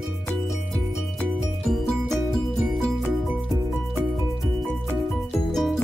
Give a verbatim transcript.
(no speech)